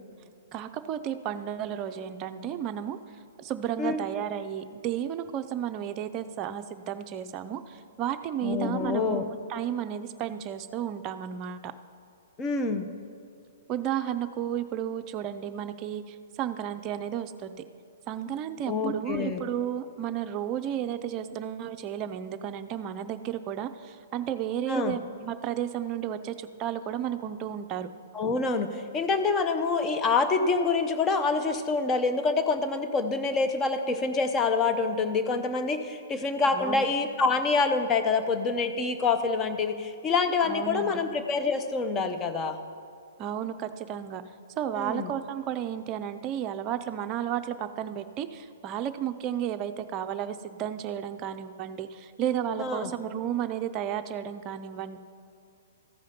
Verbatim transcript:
కాకపోతే పండుగల రోజేంటంటే, మనము శుభ్రంగా హ్మ్. తయారయ్యి, దేవుని కోసం మనం ఏదైతే సహ సిద్ధం చేశామో, వాటి మీద ఓహో! మనము టైం అనేది స్పెండ్ చేస్తూ ఉంటామనమాట. హ్మ్. ఉదాహరణకు ఇప్పుడు చూడండి, మనకి సంక్రాంతి అనేది వస్తుంది. సంక్రాంతి అప్పుడు ఓకే. ఇప్పుడు మన రోజు ఏదైతే చేస్తున్నామో అవి చేయలేము. ఎందుకనంటే, మన దగ్గర కూడా అంటే వేరే ఆ! దే మ ప్రదేశం నుండి వచ్చే చుట్టాలు కూడా మనకుంటూ ఉంటారు. అవునవును. ఏంటంటే మనము ఈ ఆతిథ్యం గురించి కూడా ఆలోచిస్తూ ఉండాలి. ఎందుకంటే కొంతమంది పొద్దున్నే లేచి వాళ్ళకి టిఫిన్ చేసే అలవాటుంటుంది. కొంతమంది టిఫిన్ కాకుండా అవును. ఈ పానీయాలుంటాయి కదా! పొద్దున్నే టీ, కాఫీలు వంటివి. ఇలాంటివన్నీ కూడా అవునండి. మనం ప్రిపేర్ చేస్తూ ఉండాలి కదా! అవును. ఖచ్చితంగా. సో, వాళ్ళ హ్మ్. కోసం కూడా ఏంటి అనంటే, ఈ అలవాట్లు మన అలవాట్లు పక్కన బెట్టి, వాళ్ళకి ముఖ్యంగా ఏవైతే కావాలో అవి సిద్ధం చేయడం కానివ్వండి, లేదా వాళ్ళ ఆ! కోసం రూమ్ అనేది తయారు చేయడం కానివ్వండి.